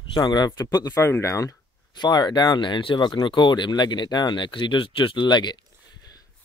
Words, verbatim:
So I'm going to have to put the phone down, fire it down there and see if I can record him legging it down there, because he does just leg it.